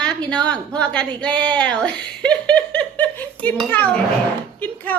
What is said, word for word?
พี่น้องพอกันอีกแล้วกินข้าวกินข้าว